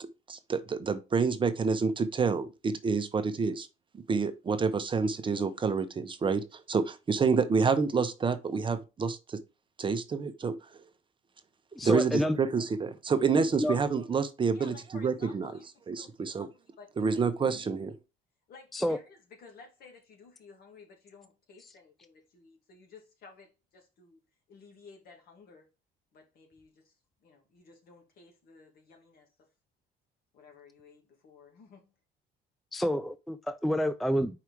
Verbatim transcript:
the, the, the brain's mechanism to tell it is what it is, be it whatever sense it is or color it is, right? So you're saying that we haven't lost that, but we have lost the taste of it. So there so, is a discrepancy there. So in essence, no, we haven't lost the ability to recognize, basically. So there is no question here. Like so, there is, because let's say that you do feel hungry, but you don't taste anything that you eat, so you just shove it just to alleviate that hunger. But maybe you just, you know, you just don't taste the the yumminess of whatever you ate before. So uh, what I, I would